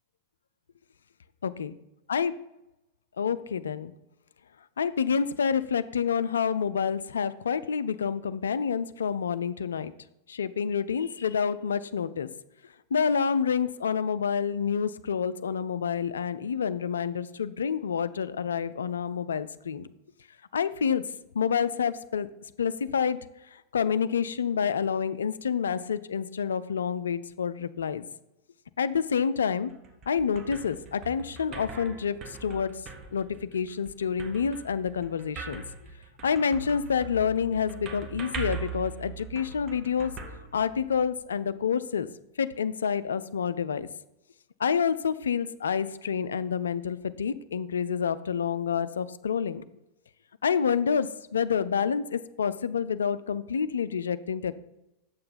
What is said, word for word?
Okay. I okay then. I begins by reflecting on how mobiles have quietly become companions from morning to night, shaping routines without much notice. The alarm rings on a mobile, news scrolls on a mobile, and even reminders to drink water arrive on a mobile screen. I feels mobiles have spe- specified communication by allowing instant message instead of long waits for replies. At the same time, I notices attention often drifts towards notifications during meals and the conversations. I mentions that learning has become easier because educational videos, articles, and the courses fit inside a small device. I also feels eye strain and the mental fatigue increases after long hours of scrolling. I wonders whether balance is possible without completely rejecting tech.